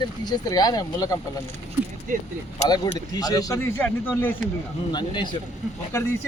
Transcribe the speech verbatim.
తీసేస్తారు కానీ ముళ్ళకం పళ్ళని పలగొట్టి తీసేసి అన్ని తోలేసిండ్రు అన్నీ ఒక్కరు తీసి